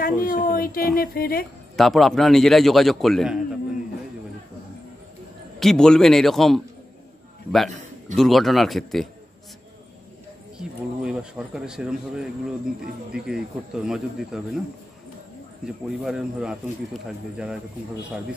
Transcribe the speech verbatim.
জানি ওই ট্রেনে ফেরে। তারপর আপনারা নিজেরাই যোগাযোগ করলেন? হ্যাঁ, তারপর নিজেরাই যোগাযোগ করলেন। কি বলবেন এরকম দুর্ঘটনার ক্ষেত্রে? কি বলবো, এবার সরকারের সেরকমভাবে এগুলো দিকে করতে হবে, নজর দিতে হবে না, যে পরিবার এরকমভাবে আতঙ্কিত থাকবে যারা এরকমভাবে সার্ভিস